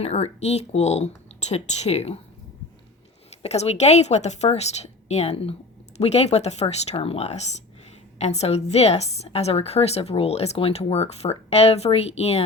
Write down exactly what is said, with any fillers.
or equal to two. Because we gave what the first in, we gave what the first term was. And so this, as a recursive rule, is going to work for every n